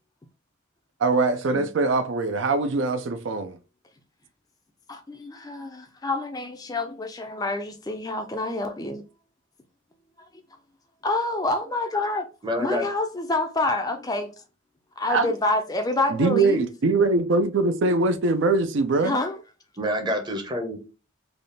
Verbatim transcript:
All right, so let's play operator. How would you answer the phone? Hi, my name is Shelby. What's your emergency? How can I help you? Oh, oh my God. Man, my got... house is on fire. Okay. I would advise everybody to leave. D-Ray, D-Ray, bro, you could have said, what's the emergency, bro? Huh? Man, I got this crazy.